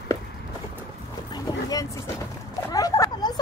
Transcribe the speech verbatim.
Ayan, yan si